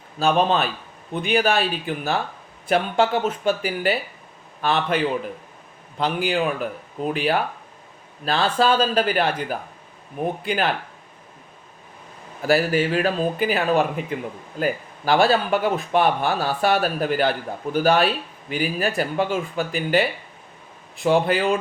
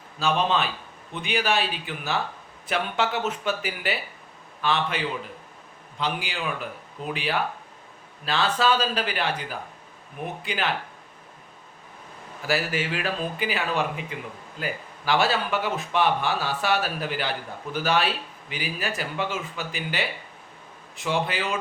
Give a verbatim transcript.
നവമായി പുതിയതായിരിക്കുന്ന ചമ്പകപുഷ്പത്തിൻ്റെ ആഭയോട് ഭംഗിയോട് കൂടിയ നാസാദണ്ഡ വിരാജിത മൂക്കിനാൽ, അതായത് ദേവിയുടെ മൂക്കിനെയാണ് വർണ്ണിക്കുന്നത് അല്ലേ. നവചമ്പക പുഷ്പാഭ നാസാദണ്ഡ വിരാജിത, പുതുതായി വിരിഞ്ഞ ചെമ്പക പുഷ്പത്തിൻ്റെ ശോഭയോട്